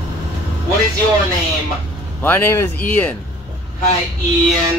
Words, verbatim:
What is your name? My name is Ian. Hi, Ian.